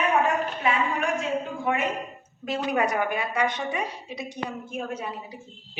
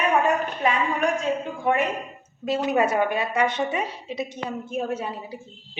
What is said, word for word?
হঠাৎ প্ল্যান হলো যে একটু ঘরে বেগুনি ভাজা হবে, আর তার সাথে এটা কি আমি কি হবে জানি না, এটা কি